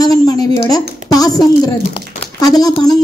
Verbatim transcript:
கணவன் மனைவியோட பாசம்ங்கிறது அதெல்லாம் பணம்